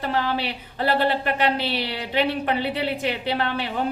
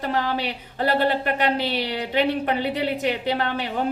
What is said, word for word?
અમે અલગ અલગ પ્રકારની ટ્રેનિંગ પણ લીધેલી છે. તેમાં અમે હોમ